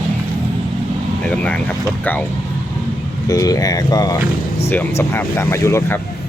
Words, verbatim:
ในตำนานครับรถเก่าคือแอร์ก็เสื่อมสภาพตามอายุรถครับ